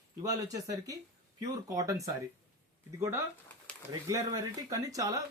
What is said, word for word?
ఇవాళ వచ్చేసరికి pure cotton sorry, ఇది కూడా రెగ్యులర్ వెరైటీ కానీ చాలా